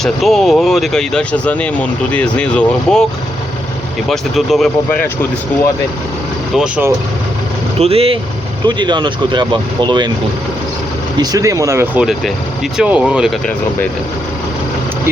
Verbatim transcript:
Ще того городика і далі за ним, вон туди знизу горбок. І бачите, тут добре поперечку дискувати. Тому що туди, ту діляночку треба, половинку. І сюди можна виходити. І цього городика треба зробити.